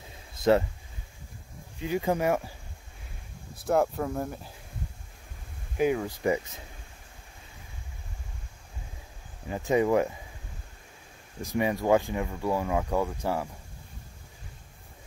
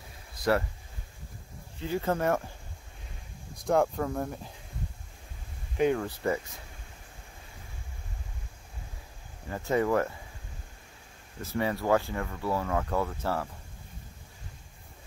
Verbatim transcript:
So if you do come out, stop for a moment, pay your respects. And I tell you what, this man's watching over Blowing Rock all the time.